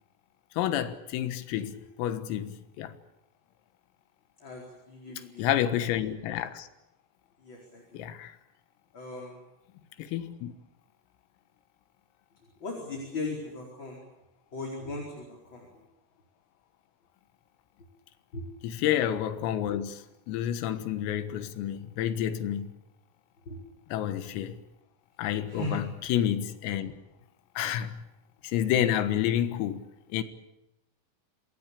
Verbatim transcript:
Someone that thinks straight, positive. Yeah. You have a question you can ask. Yeah. Okay. The fear I overcome was losing something very close to me, very dear to me. That was the fear. I overcame it, and since then I've been living cool. And